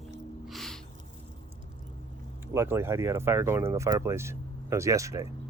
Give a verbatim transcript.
Luckily, Heidi had a fire going in the fireplace. That was yesterday.